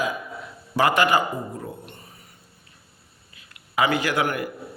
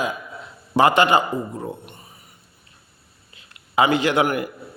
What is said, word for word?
মাথাটা উগ্র। আমি যে ধরনের